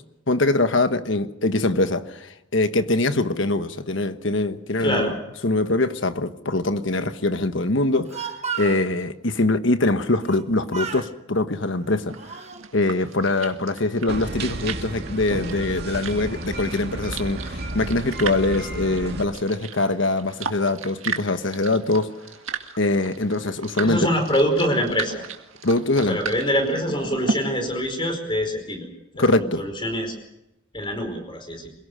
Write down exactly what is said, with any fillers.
ponte que trabajar en X empresa, eh, que tenía su propia nube, o sea, tiene, tiene, tiene Claro. su nube propia, o sea, por, por lo tanto tiene regiones en todo el mundo, eh, y, simple- y tenemos los, produ- los productos propios de la empresa. Eh, por, a- por así decirlo, los típicos productos de, de- de- de la nube de cualquier empresa son máquinas virtuales, eh, balanceadores de carga, bases de datos, tipos de bases de datos. Eh, entonces, Esos son usualmente, los productos de la empresa. productos O de sea, lo la... que vende la empresa son soluciones de servicios de ese estilo. O sea, son Correcto. soluciones en la nube, por así decirlo.